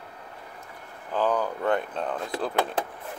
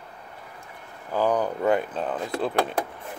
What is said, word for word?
Alright, now let's open it.